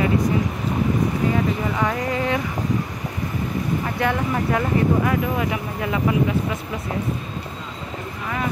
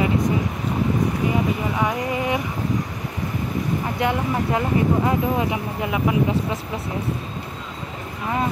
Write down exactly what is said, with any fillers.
Di sini ini ada jual air, majalah-majalah itu, aduh ada majalah delapan belas plus plus guys. Nah